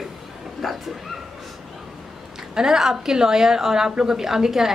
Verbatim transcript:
That's it. अगर आपके lawyer और आप लोग अभी आगे क्या